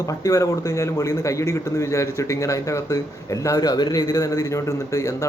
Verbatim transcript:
പട്ടി വില കൊടുത്തു കഴിഞ്ഞാലും വെളിയിൽ നിന്ന് കയ്യടി കിട്ടുമെന്ന് വിചാരിച്ചിട്ട് ഇങ്ങനെ അതിൻ്റെ അകത്ത് എല്ലാവരും അവരുടെ എതിരെ തന്നെ തിരിഞ്ഞുകൊണ്ടിരുന്നിട്ട് എന്താണ്